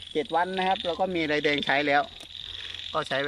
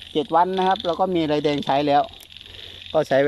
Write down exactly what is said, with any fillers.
เจ็ดวันนะครับเราก็มีไรแดงใช้แล้วก็ใช้